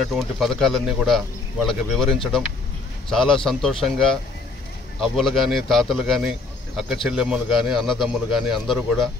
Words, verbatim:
అటువంటి పథకాలన్నీ కూడా వాళ్ళకి వివరించడం చాలా సంతోషంగా అవ్వలు కానీ తాతలు కానీ అక్క చెల్లెమ్మలు కానీ అన్నదమ్ములు కానీ అందరూ కూడా